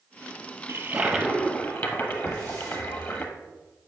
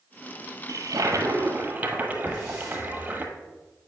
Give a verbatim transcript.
(no speech)